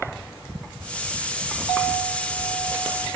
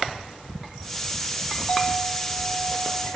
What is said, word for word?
(no speech)